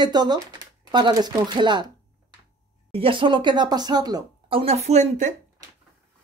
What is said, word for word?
método para descongelar. Y ya solo queda pasarlo a una fuente